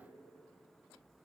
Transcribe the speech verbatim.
(no speech)